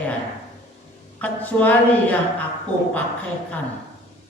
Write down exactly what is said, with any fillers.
kecuali yang aku pakaikan